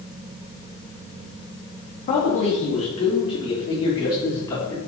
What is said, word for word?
Probably he was doomed to be a figure just as Doctor